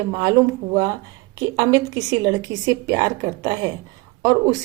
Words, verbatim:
मालूम हुआ कि अमित किसी लड़की से प्यार करता है और उस